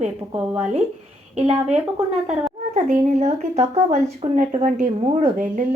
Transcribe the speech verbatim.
వేపుకోవాలి. ఇలా వేపుకున్న తర్వాత దీనిలోకి తొక్క వలుచుకున్నటువంటి మూడు వెల్లుల్లి